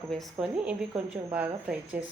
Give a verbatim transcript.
వేసుకొని ఇవి కొంచెం బాగా ఫ్రై చేసుకోవాలి.